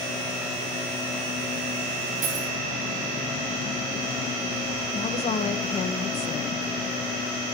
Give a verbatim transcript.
That was all that Hannah had said.